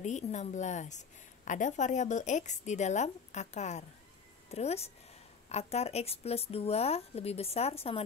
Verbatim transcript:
kali enam belas. Ada variabel X di dalam akar. Terus akar X plus dua lebih besar sama